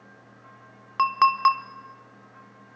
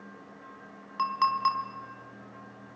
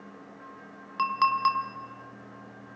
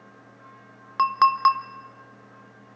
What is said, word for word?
(no speech)